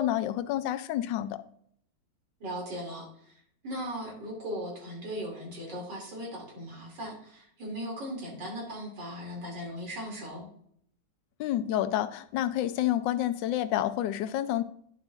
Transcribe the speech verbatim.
呢也会更加顺畅的。了解了。那如果团队有人觉得画思维导图麻烦，有没有更简单的办法让大家容易上手？嗯，有的，那可以先用关键词列表或者是分层